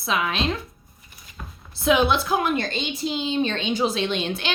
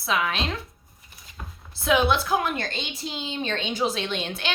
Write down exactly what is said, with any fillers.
sign. So let's call on your A-team, your angels, aliens,